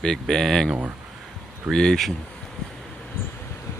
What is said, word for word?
Big Bang or creation.